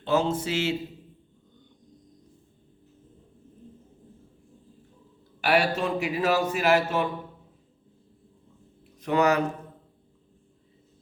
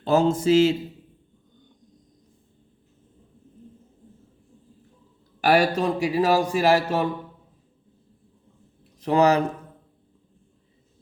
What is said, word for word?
অংশীর আয়তন কেটে নেওয়া অংশের আয়তন সমান